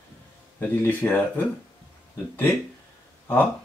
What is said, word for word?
هذه اللي فيها او دي ا